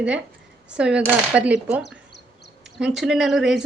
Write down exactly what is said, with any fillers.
ಇದೆ. ಸೊ ಇವಾಗ upper lip. Actually ನಾನು ರೇಸ್